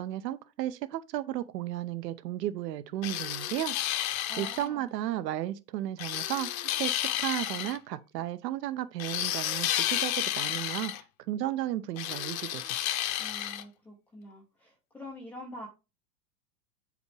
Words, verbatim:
의 성과를 시각적으로 공유하는 게 동기부여에 도움이 되는데요. 아. 일정마다 마일스톤을 정해서 함께 축하하거나 각자의 성장과 배운 점을 주기적으로 나누면 긍정적인 분위기가 유지되죠. 어 그렇구나. 그럼 이런 방